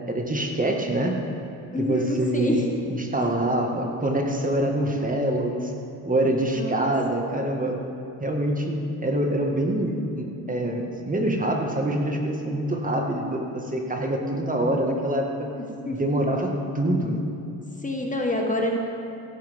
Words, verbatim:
era disquete, né? Que você Sim. instalava, a conexão era no Fellows, ou era discada, Nossa. caramba, realmente era, era bem é, menos rápido, sabe? Hoje em dia as coisas são muito rápidas, você carrega tudo na hora, naquela época demorava tudo. Sim, não, e agora